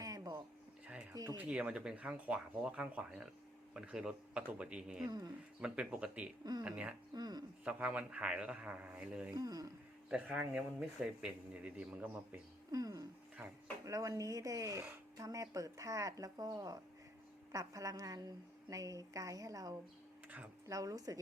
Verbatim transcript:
แม่บอกใช่ครับทุกทีมันจะเป็นข้างขวาเพราะว่าข้างขวาเนี่ยมันเคยลดประสบอุบัติเหตุมันเป็นปกติอันเนี้ยสักพักมันหายแล้วก็หายเลยแต่ข้างเนี้ยมันไม่เคยเป็นอยู่ดีๆมันก็มาเป็นครับแล้ววันนี้ได้ถ้าแม่เปิดธาตุแล้วก็ปรับพลังงานในกายให้เราเรารู้สึก